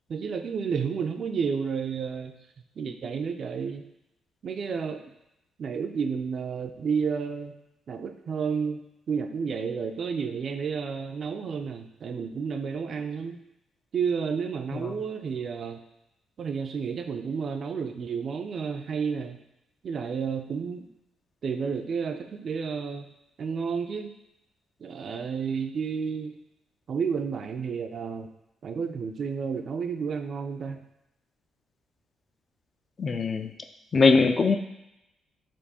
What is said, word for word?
Mà chỉ là cái nguyên liệu của mình hông có nhiều rồi, ờ, như vậy nữa trời. Mấy cái, ơ, này ước gì mình, ờ, đi, ơ, làm ít hơn, thu nhập cũng vậy, rồi có nhiều thời gian để, ơ, nấu hơn nè, tại mình cũng đam mê nấu ăn lắm. Chứ, ơ, nếu mà nấu Ờ. á thì, ờ, có thời gian suy nghĩ chắc mình cũng, ơ, nấu được nhiều món, ơ, hay nè, với lại, ờ, cũng tìm ra được cái, a, cách thức để, ơ, ăn ngon chứ. Trời ơi, chứ hông biết bên bạn thì, ờ, bạn có thường xuyên, ơ, được nấu mấy cái bữa ăn ngon hông ta? Ừm, mình cũng